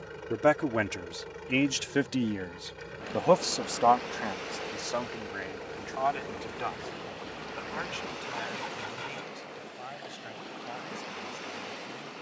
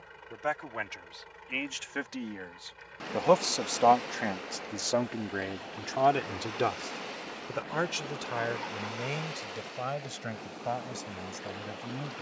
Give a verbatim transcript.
Rebecca Winters, aged fifty years. The hoofs of staunch tramps he sunk in grave and trod it into dust. But the arch of the tire remained to defy the strength of thoughtless hands that would have moved